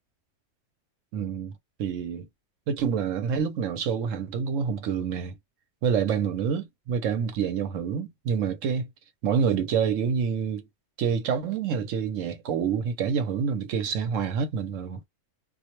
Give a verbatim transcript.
Ừ. Thì nói chung là anh thấy lúc nào show của Hạnh Tuấn cũng có Hùng Cường nè, với lại Ban Màu Nước, với cả một dàn giao hưởng, nhưng mà cái mỗi người đều chơi kiểu như chơi trống hay là chơi nhạc cụ hay cả giao hưởng rồi kia sẽ hòa hết mình vào.